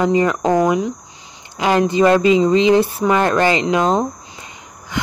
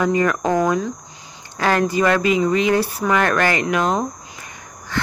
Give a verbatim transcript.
on your own, and you are being really smart right now.